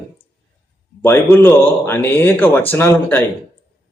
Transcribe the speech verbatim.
బైబిల్లో అనేక వచనాలు ఉంటాయి.